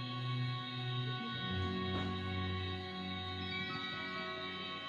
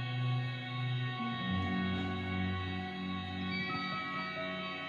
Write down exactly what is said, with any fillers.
(no speech)